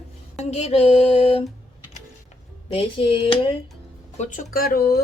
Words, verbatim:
참기름, 매실, 고춧가루,